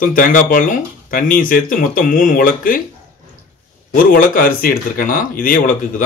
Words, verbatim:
மொத்தம் தேங்காய் பாலும் தண்ணியும் சேர்த்து மொத்தம் மூணு உலக்கு, ஒரு உலக்கு அரிசி எடுத்துருக்கேன்னா இதே உலக்குக்கு தான்.